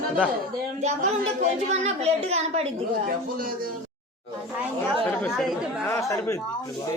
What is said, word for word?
దెబ్బలుంటే కొంచెమన్నా బ్లడ్ కనపడిద్ది.